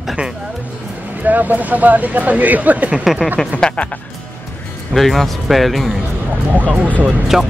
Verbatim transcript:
Kinakabahan na sa balik at ang iyo. Galing ng spelling eh. Ako kausod. Chok.